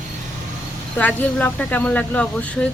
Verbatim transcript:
তো আজকের ব্লগটা কেমন লাগলো অবশ্যই